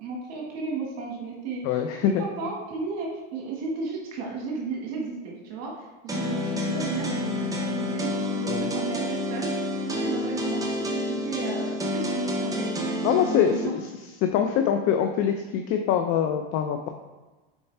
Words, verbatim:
montrer aucune émotion. Je n'étais Ouais. ni contente, ni... j- J'étais juste là, j'exi- j'existais, tu vois. J'étais très bien avec ce que je faisais, j'étais Ouais. vraiment personne. Malheureusement, c'était euh, triste en réalité. Non, non, c'est, c'est, c'est- en fait, on peut, on peut l'expliquer par, euh, par, par